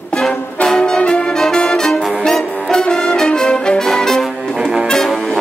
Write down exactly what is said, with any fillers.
(no speech)